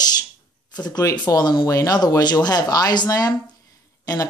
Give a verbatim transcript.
for the great falling away. In other words, you'll have Islam and a